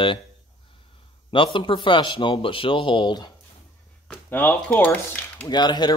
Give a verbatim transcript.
Nothing professional, but she'll hold. Now, of course, we got to hit her